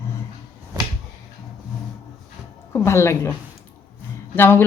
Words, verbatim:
খুব ভালো লাগলো জামাগুলো